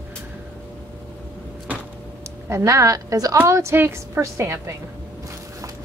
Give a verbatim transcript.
And that is all it takes for stamping.